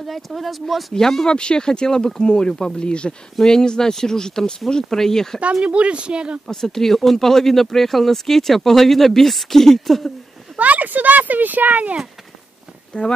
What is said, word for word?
Вы нас босс... Я бы вообще хотела бы к морю поближе. Но я не знаю, Сережа там сможет проехать. Там не будет снега. Посмотри, он половина проехал на скейте, а половина без скейта. Валик, сюда совещание. Давай.